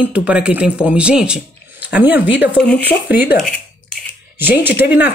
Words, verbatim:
Para quem tem fome. Gente, a minha vida foi muito sofrida. Gente, teve Natal